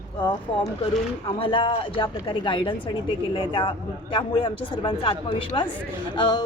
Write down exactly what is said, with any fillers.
form करून आम्हाला ज्या प्रकारे गायडन्स आणि ते केलं आहे त्या त्यामुळे आमच्या सर्वांचा आत्मविश्वास